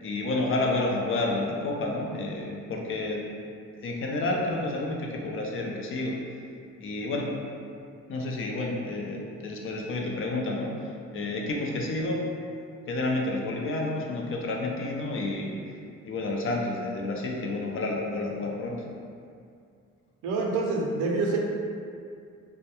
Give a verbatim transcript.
Y bueno, ojalá, bueno, me pueda dar una copa, ¿no? Eh, porque en general creo que es el único equipo brasileño que sigo. Y bueno, no sé si, bueno, eh, después, después de tu pregunta, ¿no? Eh, equipos que sigo, generalmente los bolivianos, uno que otro argentino y, y bueno, el Santos de, de Brasil, que bueno, ojalá lo pueda jugar pronto. No, entonces debió ser